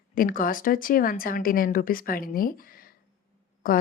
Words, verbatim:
దీని కాస్ట్ వచ్చి one seventy nine rupees పడింది.